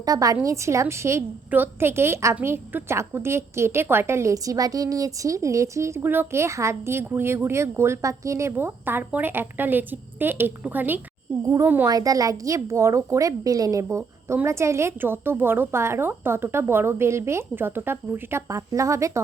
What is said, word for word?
ডোটা বানিয়েছিলাম সেই ডোর থেকেই আমি একটু চাকু দিয়ে কেটে কয়টা লেচি বানিয়ে নিয়েছি। লেচিগুলোকে হাত দিয়ে ঘুরিয়ে ঘুরিয়ে গোল পাকিয়ে নেব। তারপরে একটা লেচিতে একটুখানি গুঁড়ো ময়দা লাগিয়ে বড় করে বেলে নেব। তোমরা চাইলে যত বড় পারো ততটা বড় বেলবে, যতটা রুটিটা পাতলা হবে